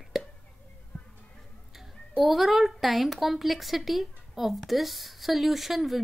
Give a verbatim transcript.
Overall time complexity of this solution will